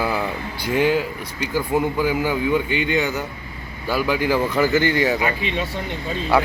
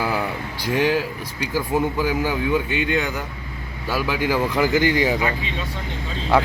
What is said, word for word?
જે speaker phone ઉપર એમના વ્યુઅર કહી રહ્યા હતા, દાલબાટીના વખાણ કરી રહ્યા હતા.